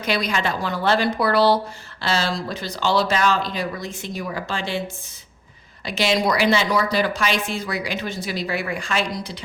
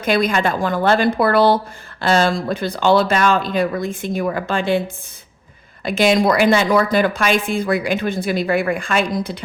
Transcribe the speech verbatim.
Okay, we had that one eleven portal, um, which was all about, you know, releasing your abundance. Again, we're in that north node of Pisces where your intuition is going to be very, very heightened to